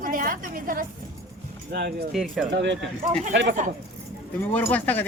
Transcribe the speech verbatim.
तुम्ही जरा स्थिर खेळा. तुम्ही वर बसता का?